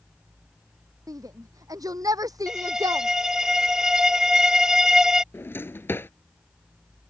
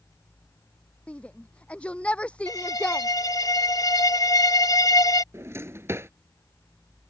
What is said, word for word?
Leaving, and you'll never see me again!